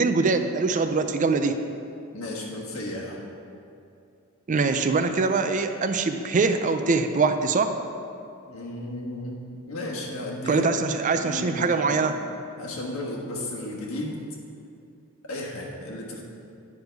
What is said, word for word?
اتنين جداد ما قالوش لغايه دلوقتي في الجوله دي. ماشي سيئه. ماشي يبقى انا كده بقى ايه امشي به او ت لوحدي صح؟ ماشي يعني ولا انت عايز عايز تمشيني بحاجه معينه؟ عشان نلقط بس الجديد اي حاجه اللي